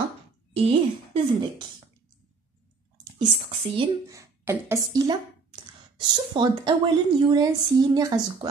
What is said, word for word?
إيه إذنك. يستقسين الأسئلة. شوفغد أولا يوران سيني غزكوا